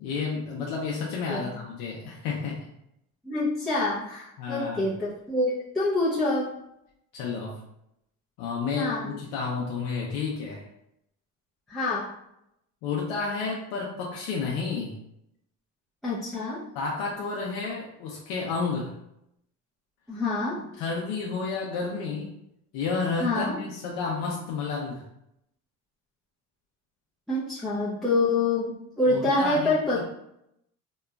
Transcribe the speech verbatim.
ये मतलब ये सच में आ रहा था मुझे। अच्छा, ओके हाँ। तो फिर तुम पूछो अब। चलो, अ, मैं हाँ पूछता हूँ तुम्हें, ठीक है। हाँ। उड़ता है पर पक्षी नहीं, अच्छा। ताकतवर है उसके अंग, हाँ सर्दी हो या गर्मी, यह रहता हाँ। है सदा मस्त मलंग। अच्छा तो उड़ता उड़ता है है पर पर, पक